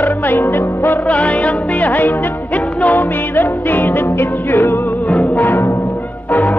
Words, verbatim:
Mind it, for I am behind it. It's no me that sees it, it's you.